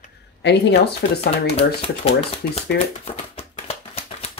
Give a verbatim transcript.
Anything else for the Sun in reverse for Taurus, please, Spirit?